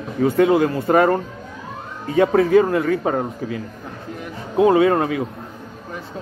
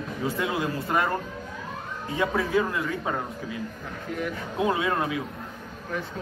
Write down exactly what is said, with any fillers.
Y ustedes lo demostraron y ya prendieron el ring para los que vienen. ¿Cómo lo vieron, amigo? Pues,